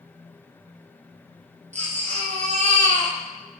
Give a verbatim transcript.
(no speech)